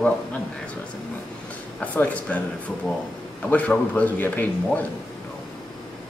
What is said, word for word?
Well, not nice wrestling, but I feel like it's better than football. I wish rugby players would get paid more than, you know,